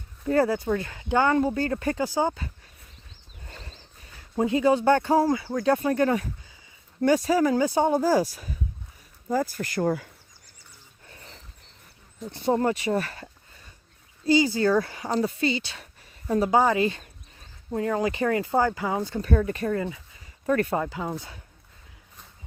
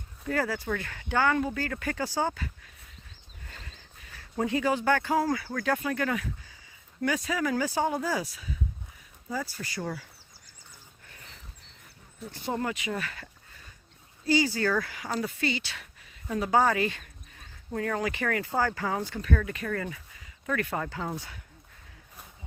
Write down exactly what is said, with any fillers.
Yeah, that's where Don will be to pick us up. When he goes back home, we're definitely going to miss him and miss all of this. That's for sure. It's so much uh, easier on the feet and the body when you're only carrying five pounds compared to carrying thirty-five pounds.